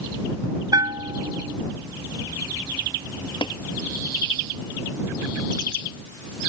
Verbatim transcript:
(no speech)